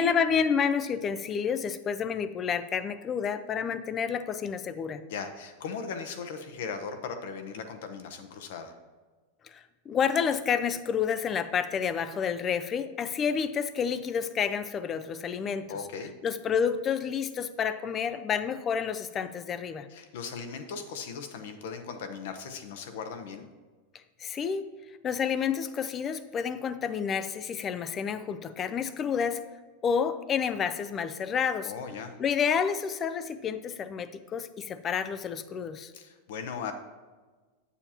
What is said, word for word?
Lava bien manos y utensilios después de manipular carne cruda para mantener la cocina segura. Ya, ¿cómo organizo el refrigerador para prevenir la contaminación cruzada? Guarda las carnes crudas en la parte de abajo del refri, así evitas que líquidos caigan sobre otros alimentos. Ok. Los productos listos para comer van mejor en los estantes de arriba. ¿Los alimentos cocidos también pueden contaminarse si no se guardan bien? Sí, los alimentos cocidos pueden contaminarse si se almacenan junto a carnes crudas o en envases mal cerrados. Oh, ya. Lo ideal es usar recipientes herméticos y separarlos de los crudos. Bueno,